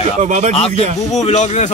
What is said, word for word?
बाबा जीत गया। बूबू व्लॉग में